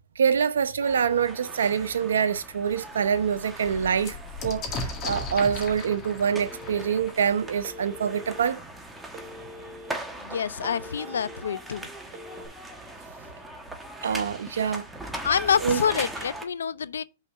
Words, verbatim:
Kerala Festival are not just celebration; they are stories, color, music, and life uh, all rolled into one experience. Them is unforgettable. Yes, I feel that way too. Uh, yeah. I'm up for it. Let me know the day.